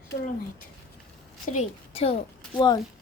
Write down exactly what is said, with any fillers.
솔로나이트. 쓰리, 투, 원.